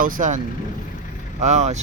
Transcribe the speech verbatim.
thousand. Ah,